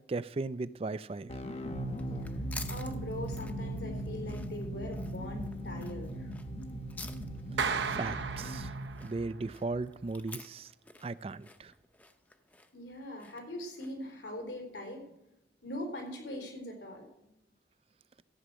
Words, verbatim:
caffeine with Wi-Fi. Oh, bro, sometimes I feel like they were born tired. Facts. Their default mode is I can't. Yeah, have you seen how they type? No punctuations at all.